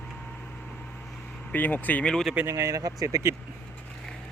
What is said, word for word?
ปีหกสี่ไม่รู้จะเป็นยังไงนะครับเศรษฐกิจ